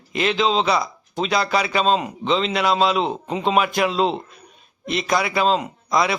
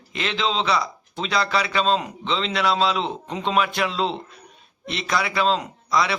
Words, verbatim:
ఏదో ఒక పూజా కార్యక్రమం, గోవిందనామాలు, కుంకుమార్చనలు, ఈ కార్యక్రమం ఆర్ఎఫ్